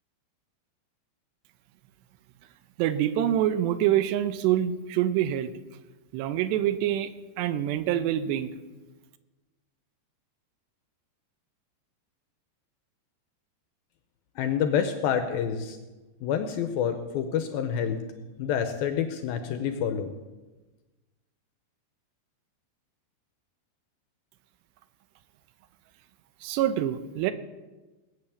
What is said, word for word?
The deeper mo- motivation should, should be health, longevity, and mental well being. And the best part is, once you fo- focus on health, the aesthetics naturally follow. So true. Let